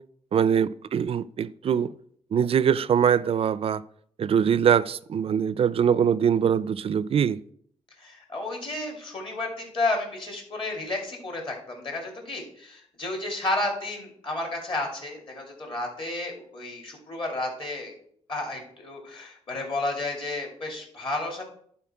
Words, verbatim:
মানে একটু নিজেকে সময় দেওয়া বা একটু রিল্যাক্স মানে এটার জন্য কোনো দিন বরাদ্দ ছিল কি? আ ওই যে শনিবার দিনটা আমি বিশেষ করে রিল্যাক্সই করে থাকতাম। দেখা যেত কি? যে ওই যে সারাদিন আমার কাছে আছে। দেখা যেত রাতে ওই শুক্রবার রাতে আ একটু মানে বলা যায় যে বেশ ভালো সা